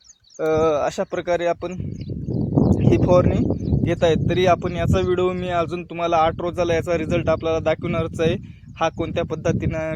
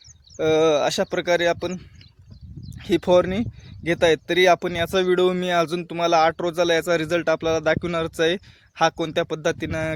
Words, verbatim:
अशा प्रकारे आपण ही फवारणी घेत आहेत. तरी आपण याचा व्हिडिओ मी अजून तुम्हाला आठ रोजाला याचा रिझल्ट आपल्याला दाखवणारच आहे. हा कोणत्या पद्धतीनं